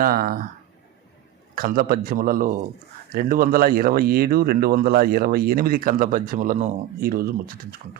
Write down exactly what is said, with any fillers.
కంద పద్యములలో రెండు వందల ఇరవై ఏడు రెండు వందల ఇరవై ఎనిమిది కంద పద్యములను ఈరోజు ముచ్చటించుకుంటున్నాం.